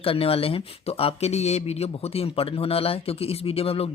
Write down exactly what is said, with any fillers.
करने वाले हैं। तो आपके लिए ये वीडियो बहुत ही इंपॉर्टेंट होने वाला है, क्योंकि इस वीडियो में हम लोग